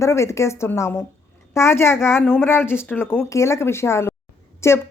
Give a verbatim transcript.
అందరూ వెతికేస్తున్నాము. తాజాగా న్యూమరాలజిస్టులకు కీలక విషయాలు చెప్